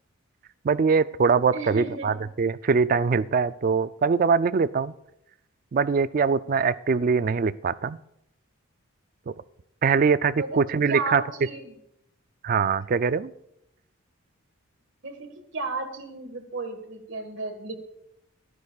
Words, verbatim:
But ये थोड़ा बहुत कभी-कभार हम्म। जैसे फ्री टाइम मिलता है तो कभी-कभार लिख लेता हूँ। बट ये है कि अब उतना एक्टिवली नहीं लिख पाता। तो पहले ये था कि मतलब कुछ भी क्या लिखा तो किस चीज, हाँ, क्या कह रहे हो? जैसे कि क्या चीज पोइट्री के अंदर लिख